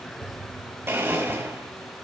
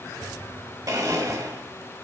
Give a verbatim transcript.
(no speech)